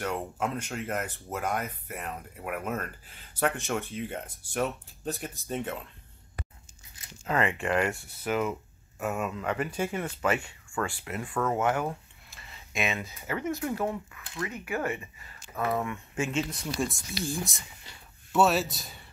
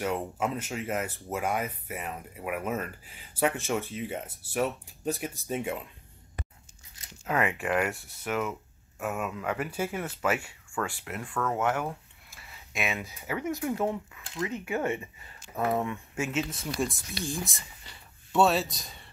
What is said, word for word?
So I'm going to show you guys what I found and what I learned so I can show it to you guys. So let's get this thing going. Alright guys, so um, I've been taking this bike for a spin for a while, and everything's been going pretty good. Um, been getting some good speeds, but